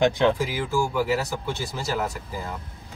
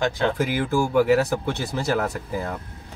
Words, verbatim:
अच्छा, फिर यूट्यूब वगैरह सब कुछ इसमें चला सकते हैं आप।